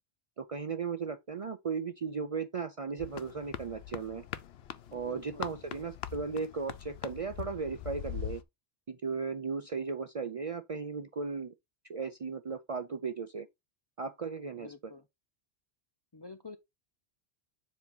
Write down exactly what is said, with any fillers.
तो कहीं न कहीं मुझे लगता है ना कोई भी चीज़ों पे इतना आसानी से भरोसा नहीं करना चाहिए हमें। और जितना हो सके ना सबसे पहले क्रॉस चेक कर ले या थोड़ा वेरीफ़ाई कर ले कि जो है न्यूज़ सही जगह से आई है या कहीं बिल्कुल ऐसी मतलब फ़ालतू पेजों से। आपका क्या कहना है इस पर? बिल्कुल, बिल्कुल।